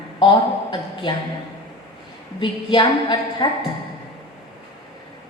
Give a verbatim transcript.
और अज्ञान। विज्ञान अर्थात